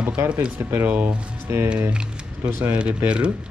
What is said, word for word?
Apocarpe este, pero este cosa de perro.